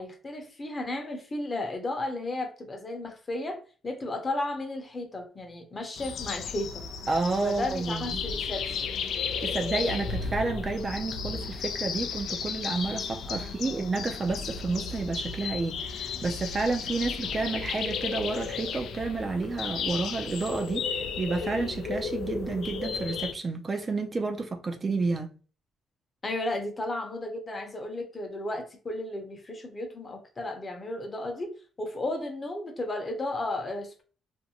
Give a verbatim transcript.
هيختلف فيه هنعمل فيه الإضاءة اللي هي بتبقى زي المخفية اللي بتبقى طالعة من الحيطة، يعني ماشية مع الحيطة، فده بيتعمل اه في الريسبشن. تصدقي انا كانت فعلا جايبه عني خالص الفكره دي، كنت كل اللي عماله افكر فيه النجفه بس في النص هيبقى شكلها ايه. بس فعلا في ناس بتعمل حاجه كده ورا الحيطه وبتعمل عليها وراها الاضاءه دي، بيبقى فعلا شكلها شيك جدا جدا في الريسبشن. كويس ان انتي برضو فكرتيني بيها. ايوه، لا دي طالعه موضه جدا. عايزه اقول لك دلوقتي كل اللي بيفرشوا بيوتهم او كده لا بيعملوا الاضاءه دي، وفي اوض النوم بتبقى الاضاءه